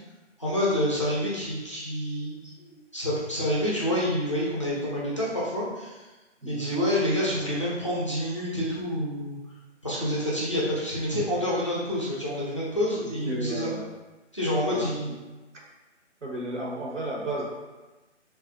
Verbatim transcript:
En mode, heu, c'est arrivé qu'il qu'il ça c'est arrivé, tu vois, il voyait qu'on avait pas mal de taf parfois. Il disait: «Ouais les gars, si vous voulez même prendre dix minutes et tout, parce que vous êtes fatigués, il y a pas de souci». Mais tu sais, en dehors de notre pause, ça veut dire on avait notre pause et il OK, nous faisait ça. ouais. Tu sais, genre en mode, Ouais. il Ouais, mais la en en vrai, la base